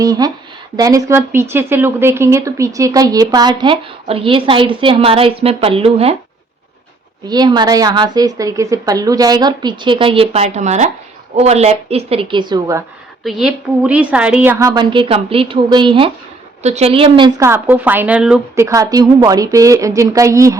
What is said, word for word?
है। देन इसके बाद पीछे से लुक देखेंगे तो पीछे का ये पार्ट है और ये साइड से हमारा इसमें पल्लू है। ये हमारा यहाँ से इस तरीके से पल्लू जाएगा और पीछे का ये पार्ट हमारा ओवरलैप इस तरीके से होगा। तो ये पूरी साड़ी यहाँ बनके कंप्लीट हो गई है। तो चलिए मैं इसका आपको फाइनल लुक दिखाती हूँ बॉडी पे जिनका ये